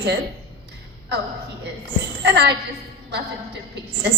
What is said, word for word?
kid? Oh, he is. And I just left him to pieces.